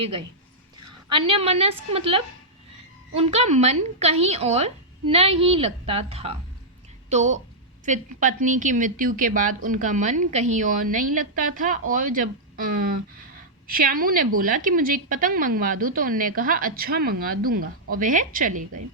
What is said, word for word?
गए। अन्यमनस्क मतलब उनका मन कहीं और नहीं लगता था। तो फिर पत्नी की मृत्यु के बाद उनका मन कहीं और नहीं लगता था और जब आ, श्यामू ने बोला कि मुझे एक पतंग मंगवा दो तो उन्होंने कहा अच्छा मंगा दूंगा और वह चले गए।